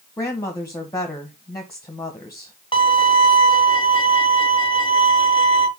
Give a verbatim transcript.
Grandmothers are better next to mothers.